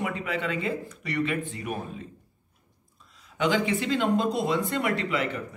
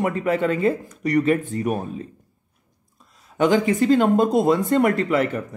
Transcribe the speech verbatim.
Multiply करेंगे तो you get zero only. अगर किसी भी नंबर को वन से मल्टीप्लाई करते